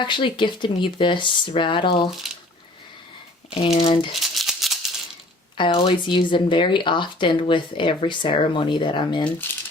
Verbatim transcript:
Actually gifted me this rattle, and I always use them very often with every ceremony that I'm in.